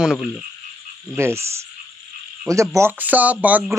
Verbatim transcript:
মনে পড়লো, বেশ। বলছে বক্সা বাঘ্র